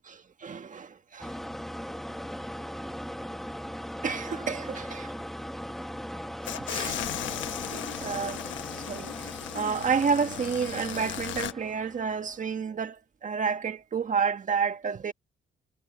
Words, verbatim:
Uh, I have seen and badminton players uh, swing the racket too hard that uh, they